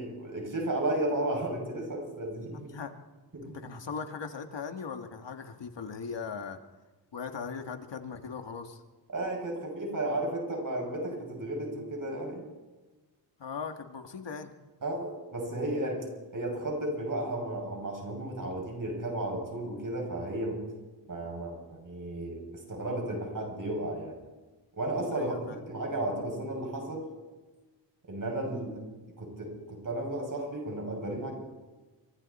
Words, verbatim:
اكشفي عليا طبعا انت لسه انت هتستاذيني. ح- انت كان حصل لك حاجة ساعتها يعني، ولا كان حاجة خفيفة اللي هي وقعت على رجلك عادي كدمة كده وخلاص؟ اه كانت خفيفه، عارف انت لما ركبتك بتتغلط وكده يعني. اه كانت بسيطة يعني. اه بس هي هي اتخضت من الوقعه، هم هم عشان هم متعودين يركبوا على طول وكده، فهي ما ما- يعني استغربت ان حد يقع يعني. وانا اصلا ايوه لو فاهم. ركبت معاك على طول، بس انا اللي حصل ان انا ال- كنت كنت انا وواحد صاحبي كنا مقدرين